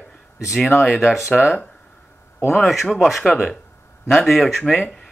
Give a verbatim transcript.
zina edərsə, onun hökmü başqadır. Nədir hökmü?